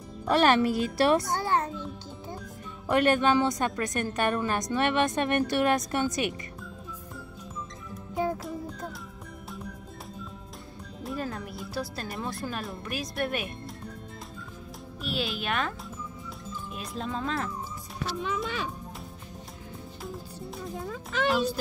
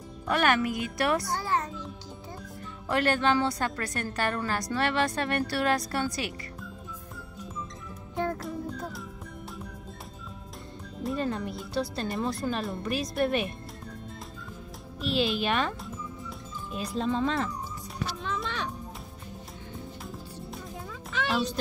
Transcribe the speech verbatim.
Hola amiguitos. Hola amiguitos. Hoy les vamos a presentar unas nuevas aventuras con Zig. Miren amiguitos, tenemos una lombriz bebé. Y ella es la mamá. La mamá. ¿A usted?